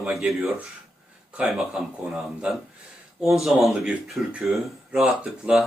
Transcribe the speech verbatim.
geliyor kaymakam konağından. On zamanlı bir türkü rahatlıkla